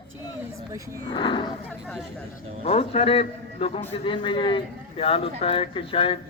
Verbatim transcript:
बहुत सारे लोगों के ज़हन में ये ख्याल होता है कि शायद